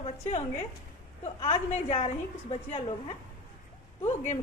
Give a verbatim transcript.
बच्चे होंगे तो आज मैं जा रही, कुछ बच्चियां लोग हैं तो गेम